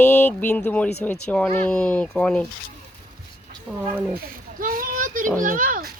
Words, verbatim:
অনেক বিন্দু মরিচ হয়েছে, অনেক অনেক অনেক অনেক।